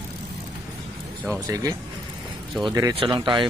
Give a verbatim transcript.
So sige. So diretso lang tayo